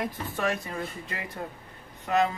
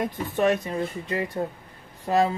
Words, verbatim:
To store it in the refrigerator, so I'm